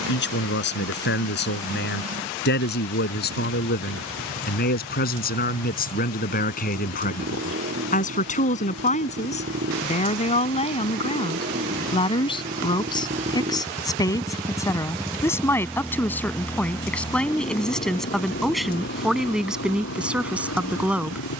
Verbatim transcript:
each one of us may defend this old man, dead as he would his father living, and may his presence in our midst render the barricade impregnable. As for tools and appliances, there they all lay on the ground. Ladders, ropes, picks, spades, et cetera. This might, up to a certain point, explain the existence of an ocean forty leagues beneath the surface of the globe.